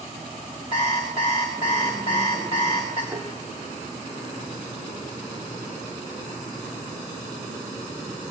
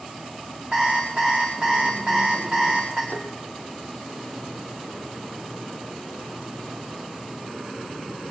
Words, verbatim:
(no speech)